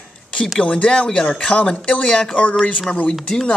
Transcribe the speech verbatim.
Keep going down. We got our common iliac arteries. Remember, we do not